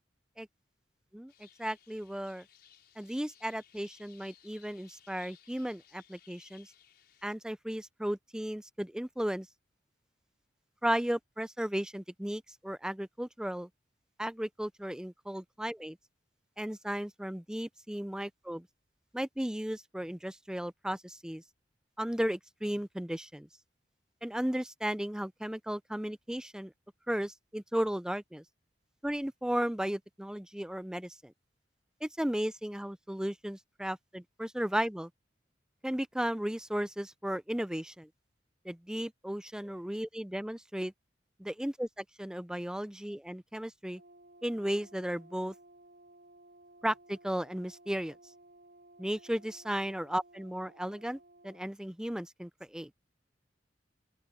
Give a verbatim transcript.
Ex- mm, exactly where. And these adaptations might even inspire human applications. Antifreeze proteins could influence cryopreservation techniques or agricultural agriculture in cold climates. Enzymes from deep sea microbes might be used for industrial processes under extreme conditions. And understanding how chemical communication occurs in total darkness could inform biotechnology or medicine. It's amazing how solutions crafted for survival can become resources for innovation. The deep ocean really demonstrates the intersection of biology and chemistry in ways that are both practical and mysterious. Nature design are often more elegant than anything humans can create.